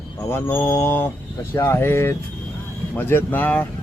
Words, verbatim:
भावांनो, कसे आहेत? मजेत ना?